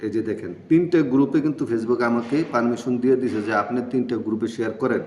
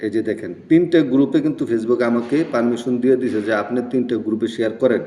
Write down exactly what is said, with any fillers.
এই যে দেখেন তিনটে গ্রুপে কিন্তু ফেসবুক আমাকে পারমিশন দিয়ে দিয়েছে যে আপনি তিনটে গ্রুপে শেয়ার করেন।